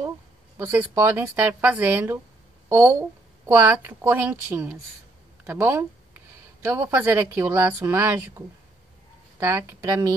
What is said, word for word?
vocês podem estar fazendo ou quatro correntinhas, tá bom? Então, eu vou fazer aqui o laço mágico, tá? Que pra mim